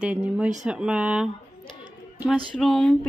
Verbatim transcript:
Tenemos sama mushroom